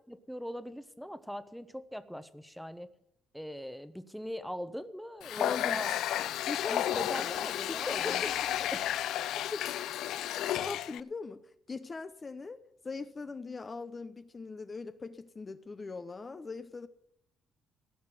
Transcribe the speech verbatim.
yapıyor olabilirsin ama tatilin çok yaklaşmış yani. Ee, bikini aldın mı? Yoksa hiç mesela ne yaptım biliyor musun? Geçen sene zayıfladım diye aldığım bikinileri öyle paketinde duruyorlar. Zayıfladım